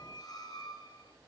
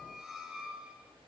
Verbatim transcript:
(no speech)